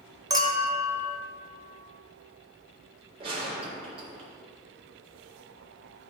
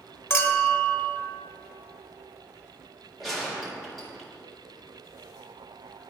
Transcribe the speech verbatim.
(no speech)